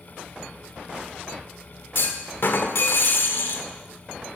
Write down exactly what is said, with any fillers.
(no speech)